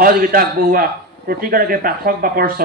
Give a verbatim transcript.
সহযোগিতা আগবঢ়োৱা প্ৰতিগৰাকী প্ৰাথমিক বাপৰ